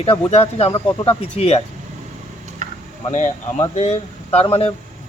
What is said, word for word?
এটা বোঝা যাচ্ছে যে আমরা কতটা পিছিয়ে আছি। মানে আমাদের তার মানে